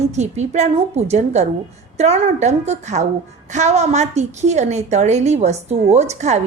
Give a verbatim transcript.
થી પીપળાનું પૂજન કરવું, ત્રણ ટંક ખાવું, ખાવામાં તીખી અને તળેલી વસ્તુઓ જ ખાવી